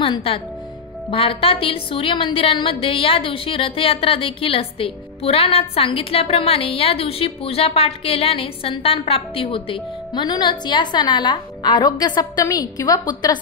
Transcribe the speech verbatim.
म्हणतात. भारतातील सूर्य मंदिरांमध्ये या दिवशी रथयात्रा देखील असते. पुराणात सांगितल्याप्रमाणे या दिवशी पूजा पाठ केल्याने संतान प्राप्ती होते. म्हणूनच या सणाला आरोग्य सप्तमी किंवा पुत्र